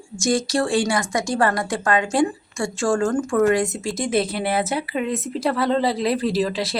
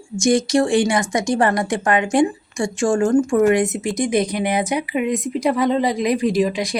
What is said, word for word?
যে কেউ এই নাস্তাটি বানাতে পারবেন। তো চলুন পুরো রেসিপিটি দেখে নেওয়া যাক। রেসিপিটা ভালো লাগলে ভিডিওটা শেয়ার